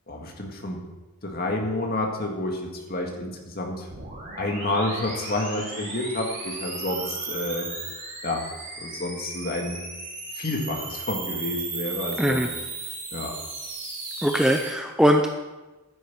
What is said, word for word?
Boah, bestimmt schon drei Monate, wo ich jetzt vielleicht insgesamt einmal oder zweimal trainiert habe, wo ich halt sonst, äh, ja, sonst ein Vielfaches von gewesen wäre. Also, Mhm. ja. Okay. Und